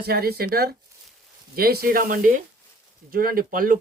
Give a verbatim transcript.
Sari centre జై శ్రీరామ్ అండి. చూడండి పళ్ళు